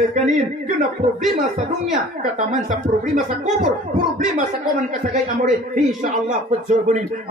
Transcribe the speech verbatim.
kanin kena problema sa dunia kataman sa problema sa kubur problema sa kaman kasagay amore insyaallah pagsorbonin